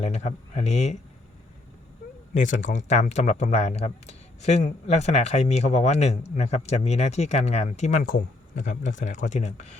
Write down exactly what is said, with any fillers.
เลยนะครับอันนี้ในส่วนของตามตำรับตำรานะครับซึ่งลักษณะใครมีเขาบอกว่าหนึ่งนะครับจะมีหน้าที่การงานที่มั่นคงนะครับลักษณะข้อที่หนึ่ง